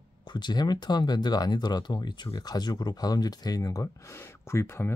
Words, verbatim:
굳이 해밀턴 밴드가 아니더라도 이쪽에 가죽으로 박음질이 되어 있는 걸 구입하면